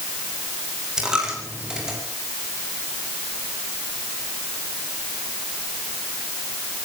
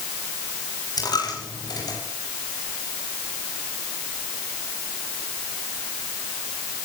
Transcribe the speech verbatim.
(no speech)